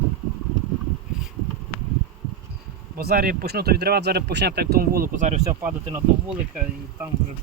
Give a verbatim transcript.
Бо зараз почну то відривати, зараз почне так в тому вулику, зараз все падати на дно вулика і там вже